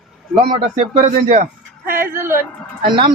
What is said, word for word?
লম্বাটা সেভ করে দেন যা। হ্যাঁ চলুন। আর নাম